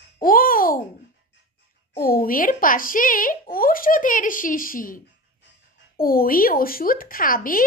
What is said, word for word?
ও, ও এর পাশে ওষুধের শিশি। ওই ওষুধ খাবে